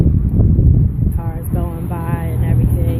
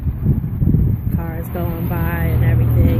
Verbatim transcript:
cars going by and everything.